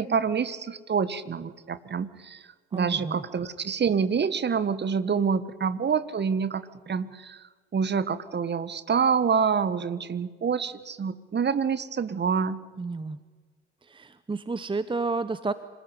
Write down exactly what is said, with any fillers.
пару месяцев точно. Вот я прям даже Ага. как-то в воскресенье вечером вот уже думаю про работу, и мне как-то прям уже как-то я устала, уже ничего не хочется. Вот, наверное, месяца два. Поняла. Ну, слушай, это достаточно